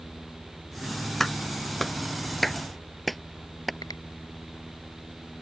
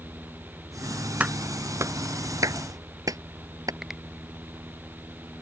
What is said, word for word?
(no speech)